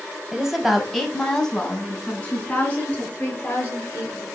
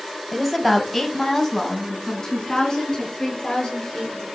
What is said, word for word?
It is about eight miles long and from two thousand to three thousand feet deep.